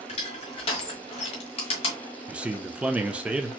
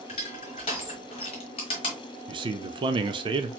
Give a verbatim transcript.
You see the Fleming estate